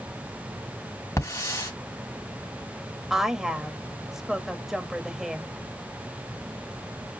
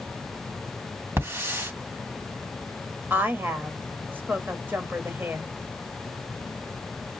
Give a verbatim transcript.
"I have," spoke up Jumper the Hare.